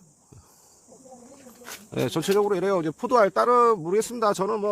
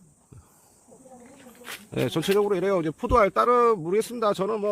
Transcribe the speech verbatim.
네, 전체적으로 이래요. 이제 포도알 따로 모르겠습니다. 저는 뭐